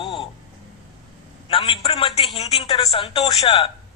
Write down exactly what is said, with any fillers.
ನಮ್ಮಿಬ್ರ ಮಧ್ಯೆ ಹಿಂದಿನ ತರ ಸಂತೋಷ